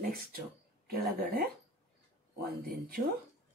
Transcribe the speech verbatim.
next ಕೆಳಗಡೆ ಒಂದು ಇಂಚು